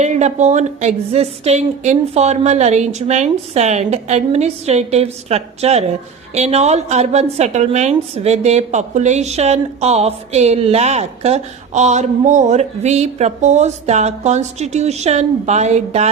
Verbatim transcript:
build upon existing informal arrangements and administrative structure in all urban settlements with a population of a lakh or more. We propose the constitution by